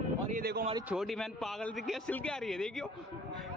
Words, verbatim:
और ये देखो हमारी छोटी बहन पागल से क्या सिल के आ रही है, देखियो